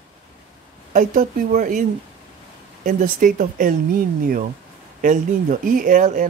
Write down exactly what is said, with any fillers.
I thought we were in in the state of El Nino. El Nino. E L and